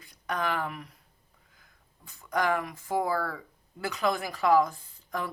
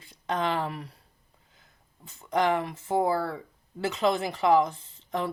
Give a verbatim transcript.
um, um, for the closing clause